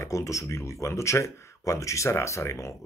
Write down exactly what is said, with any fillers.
racconto su di lui quando c'è, quando ci sarà saremo